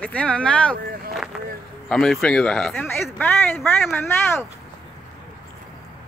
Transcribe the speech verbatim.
It's in my mouth. How many fingers I have? It's, in my, it's burning. It's burning my mouth.